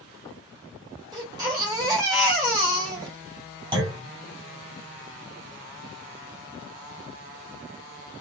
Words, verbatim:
(no speech)